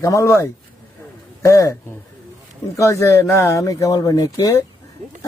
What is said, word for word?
কামাল ভাই হ্যাঁ কয় যে না আমি কামাল ভাই নাকি